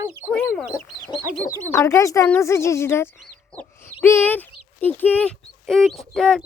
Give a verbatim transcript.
Koyamam. Acıtırım. Arkadaşlar nasıl ciciler? Bir, iki, üç, dört,